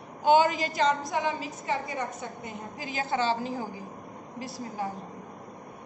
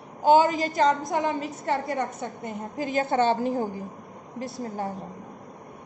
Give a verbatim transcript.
और ये चाट मसाला मिक्स करके रख सकते हैं, फिर ये ख़राब नहीं होगी। बिस्मिल्लाह।